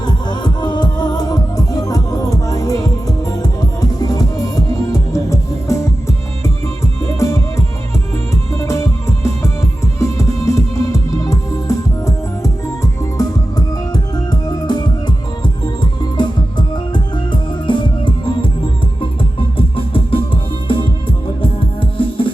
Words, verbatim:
(no speech)